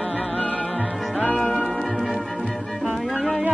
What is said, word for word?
(no speech)